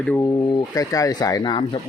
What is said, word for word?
ไปดูใกล้ๆสายน้ำครับ